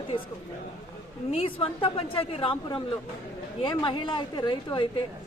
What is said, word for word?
తీసుకో నీ స్వంత పంచాయతీ రాంపురంలో ఏ మహిళ అయితే రైతు అయితే